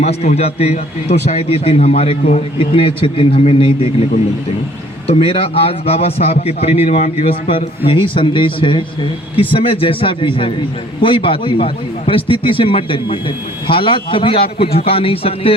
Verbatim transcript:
मस्त हो जाते तो शायद ये दिन हमारे को इतने अच्छे दिन हमें नहीं देखने को मिलते हैं। तो मेरा आज बाबा साहब के परिनिर्वाण दिवस पर यही संदेश है कि समय जैसा भी है कोई बात नहीं, परिस्थिति से मत डरिए। हालात कभी आपको झुका नहीं सकते।